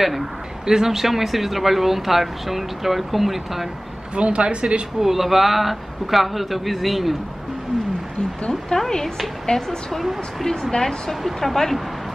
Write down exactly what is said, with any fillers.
Eles não chamam isso de trabalho voluntário, chamam de trabalho comunitário. Voluntário seria tipo lavar o carro do teu vizinho. Hum, então tá, esse, essas foram as curiosidades sobre o trabalho